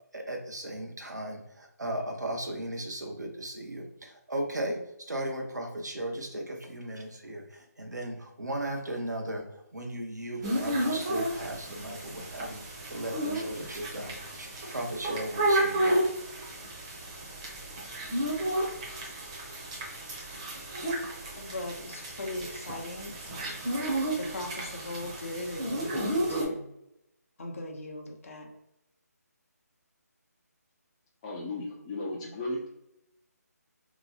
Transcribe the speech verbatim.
at the same time. Uh, Apostle Enos, it's so good to see you. Okay, starting with Prophet Cheryl, just take a few minutes here, and then one after another, when you yield, I'll just pass the mic or what have you, to let them know that you're done. Prophet Cheryl. Well, it's pretty exciting. The process of all did. I'm going to yield with that. Hallelujah. You know, it's great